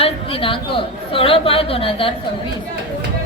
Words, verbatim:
आज दिनांक सोळा पाच दोन हजार सव्वीस